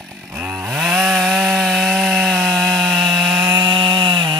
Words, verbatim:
(no speech)